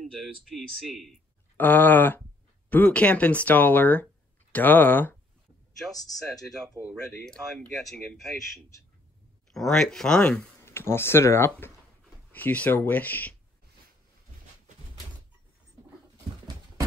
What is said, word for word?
Windows P C. Uh, Boot Camp installer. Duh. Just set it up already, I'm getting impatient. Alright, fine. I'll set it up, if you so wish.